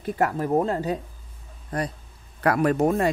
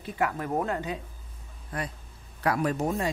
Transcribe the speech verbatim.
Cái cạm mười bốn này cũng thế. Đây, cạm mười bốn này